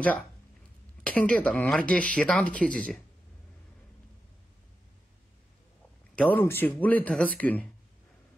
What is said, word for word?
자, 캥게다 나게 시당도 캐지지. 겨울음식 원래 다가스균이.